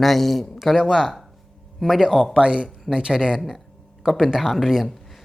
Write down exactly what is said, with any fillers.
ในเขาเรียกว่าไม่ได้ออกไปในชายแดนเนี่ยก็เป็นทหารเรียน